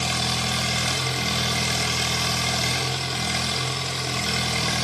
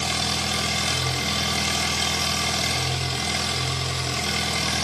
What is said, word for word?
(no speech)